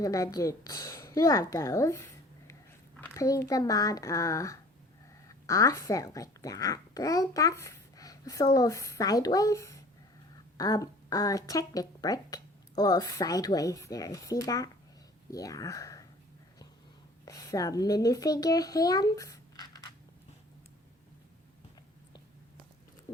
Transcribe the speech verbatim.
I'm gonna do two of those, putting them on a offset like that. Then that's a little sideways, um, a Technic brick, a little sideways there. See that? Yeah. Some minifigure hands.